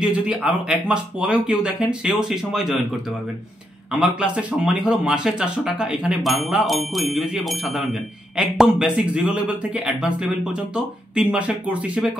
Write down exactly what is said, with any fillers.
যদি আরো এক মাস পরেও কেউ দেখেন সেও সেই সময় জয়েন করতে পারবেন। আমার ক্লাসের সম্মানী হলো মাসে চারশো টাকা। এখানে বাংলা, অঙ্ক, ইংরেজি এবং সাধারণ জ্ঞান একদম বেসিক জিরো লেভেল থেকে অ্যাডভান্স লেভেল পর্যন্ত তিন মাসের কোর্স হিসেবে